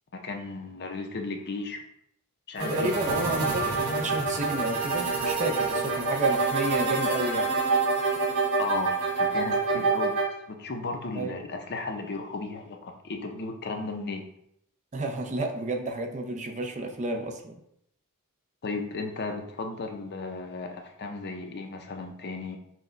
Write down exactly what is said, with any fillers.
ما كان ريليتد للجيش، مش عارف ايه. تقريبا اه انا فاكر كان مشهد سينما او كده، مش فاكر، بس هو كان حاجه محميه جامد قوي يعني. اه كان فيها ناس كتير قوي، بس بتشوف برضو ال- أيوة. الأسلحة اللي بيروحوا بيها ده، طب ايه انتوا بتجيبوا الكلام ده منين؟ لا بجد حاجات ما بنشوفهاش في الافلام اصلا. طيب انت بتفضل آه، أفلام زي ايه مثلا تاني؟